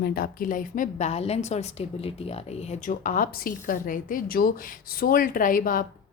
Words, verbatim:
आपकी लाइफ में बैलेंस और स्टेबिलिटी आ रही है। जो आप सीख कर रहे थे, जो सोल ट्राइब आप